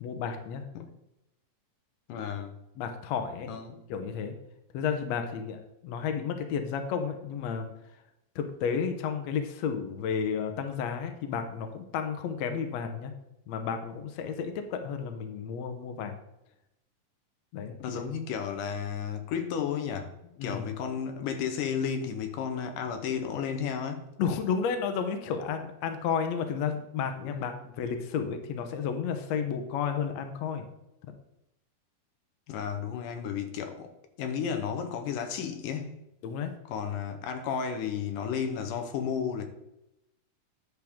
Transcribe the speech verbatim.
mua bạc nhá. À. Bạc thỏi ấy, ừ. kiểu như thế. Thực ra thì bạc thì nó hay bị mất cái tiền gia công ấy, nhưng mà thực tế thì trong cái lịch sử về tăng giá ấy, thì bạc nó cũng tăng không kém gì vàng nhá, mà bạc nó cũng sẽ dễ tiếp cận hơn là mình mua mua vàng. Đấy. Nó giống như kiểu là crypto ấy nhỉ, kiểu ừ. mấy con bê tê xê lên thì mấy con a lờ tê nó cũng lên theo ấy. Đúng đúng đấy, nó giống như kiểu an, Altcoin, nhưng mà thực ra bạc nha, bạc về lịch sử ấy, thì nó sẽ giống như là stablecoin hơn là Altcoin. Thật. À, đúng rồi anh, bởi vì kiểu em nghĩ là nó vẫn có cái giá trị ấy. Đúng đấy. Còn uh, Altcoin thì nó lên là do FOMO này.